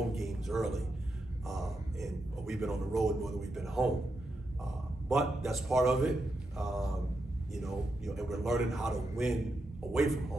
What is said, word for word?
games early, um, and we've been on the road more than we've been home. Uh, but that's part of it, um, you know, you know, and we're learning how to win away from home.